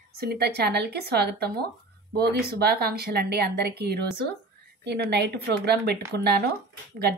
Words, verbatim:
సునీత ఛానల్కి స్వాగతము. భోగి శుభాకాంక్షలు అండి అందరికీ. ఈరోజు నేను నైట్ ప్రోగ్రాం పెట్టుకున్నాను.